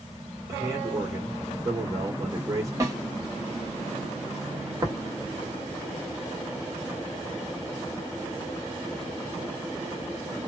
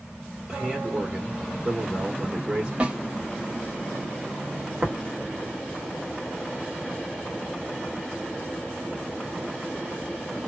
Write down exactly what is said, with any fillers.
hand organ, double valve under Grace.